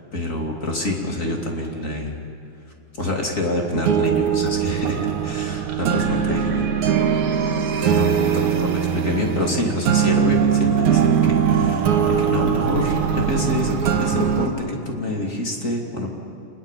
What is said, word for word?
Pero, pero sí, o sea, yo también, eh, o sea, es que va a depender del niño, o sea, es que la persona que no, no me expliqué bien, pero sí, o sea, sí, el güey siempre dice que, que no, mejor, en vez de ese deporte que tú me dijiste, bueno,